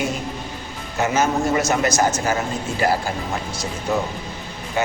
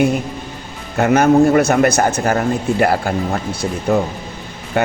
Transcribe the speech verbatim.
Karena mungkin kalau sampai saat sekarang ini tidak akan muat masjid itu.